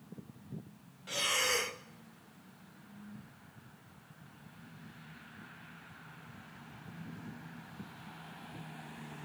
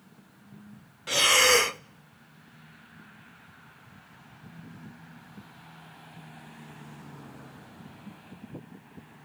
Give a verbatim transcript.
(no speech)